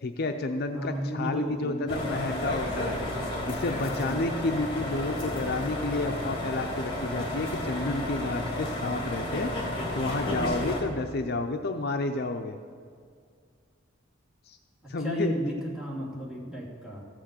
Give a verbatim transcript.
ठीक है, चंदन का हाँ, ये छाल भी जो होता है ना महंगा होता है। इसे बचाने के लिए भी लोगों को डराने के लिए अफवाह फैला के रखी जाती है कि चंदन के घाट पे सांप रहते हैं, वहां जाओगे तो डसे जाओगे तो मारे जाओगे। अच्छा, समझे? ये मिथ था मतलब एक टाइप का।